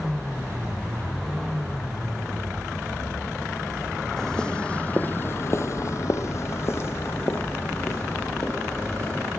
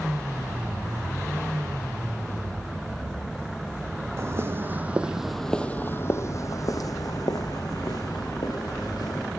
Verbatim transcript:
(no speech)